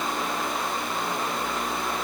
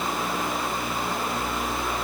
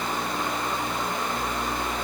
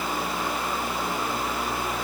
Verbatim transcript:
(no speech)